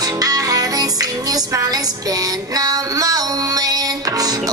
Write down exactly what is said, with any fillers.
I haven't seen you smile, it's been a moment.